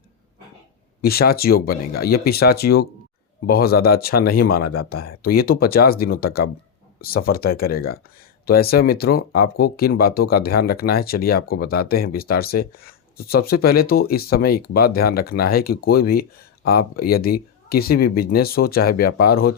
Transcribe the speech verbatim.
पिशाच योग बनेगा। यह पिशाच योग बहुत ज़्यादा अच्छा नहीं माना जाता है, तो ये तो पचास दिनों तक का सफ़र तय करेगा। तो ऐसे मित्रों आपको किन बातों का ध्यान रखना है, चलिए आपको बताते हैं विस्तार से। तो सबसे पहले तो इस समय एक बात ध्यान रखना है कि कोई भी आप यदि किसी भी बिजनेस हो, चाहे व्यापार हो,